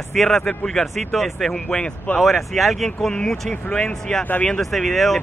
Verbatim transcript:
Las tierras del Pulgarcito, este es un buen spot. Ahora, si alguien con mucha influencia está viendo este video,